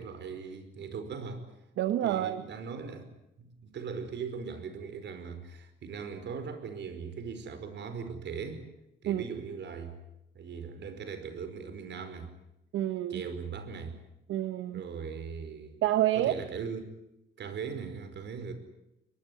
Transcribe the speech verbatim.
loại nghệ thuật đó hả? Đúng rồi. Thì đang nói là tức là được thế giới công nhận, thì tôi nghĩ rằng là Việt Nam mình có rất là nhiều những cái di sản văn hóa phi vật thể. Thì ví dụ Ừ. như là, là gì đó, đơn ca tài tử ở, mi- ở miền Nam này, Ừ. chèo miền Bắc này, Ừ. rồi Ca Huế. có thể là cải lương, ca Huế này, ha, ca Huế. Ừ.